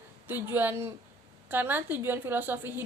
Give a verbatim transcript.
tujuan karena tujuan filosofi